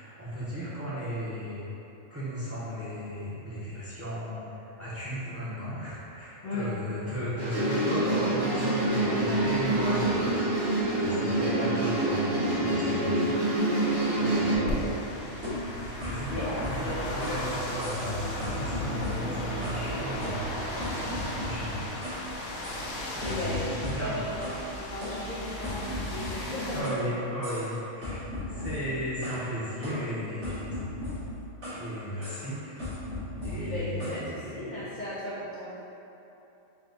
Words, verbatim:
On va dire quand les connaissant les les versions adultes maintenant de Mmh. de de cette époque, on va dire que les lois de de cette période de de cette époque, c'est c'est différent. On va dire que ça ça ça fonctionne beaucoup mieux, ça marche beaucoup mieux en général. Ouais, Totalement. ça a changé complètement. Ah oui, ah oui. C'est c'est un plaisir et et merci Et beh, et écoute, merci aussi. merci à toi pour ton